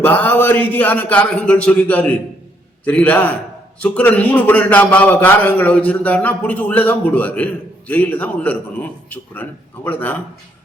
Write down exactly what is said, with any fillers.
பாவ ரீதியான காரகங்கள் சொல்லியிருக்காரு. சரிங்களா? சுக்கிரன் மூணு பன்னெண்டாம் பாவ காரகங்களை வச்சிருந்தாருன்னா பிடிச்சி உள்ளதான் போடுவாரு, ஜெயில தான் உள்ள இருக்கணும் சுக்கிரன், அவ்வளவுதான்.